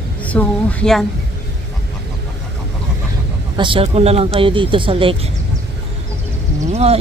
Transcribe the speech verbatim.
So, yan. Pasyal ko na lang kayo dito sa lake.